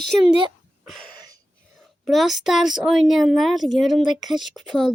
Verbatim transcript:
Şimdi Brawl Stars oynayanlar yorumda kaç kupa oldu